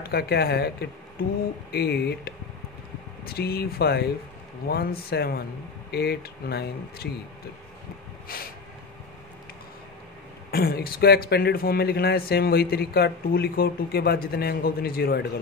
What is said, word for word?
का क्या है कि to eight three five one seven eight nine three, तो इसको एक्सपेंडेड फॉर्म में लिखना है। सेम वही तरीका, टू लिखो, टू के बाद जितने अंक हो उतनी जीरो ऐड कर